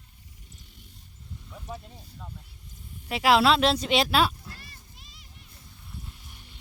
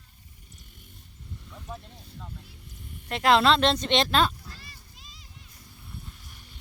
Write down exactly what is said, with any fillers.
ใส่เก่าเนาะเดือนสิบเอ็ดเนาะ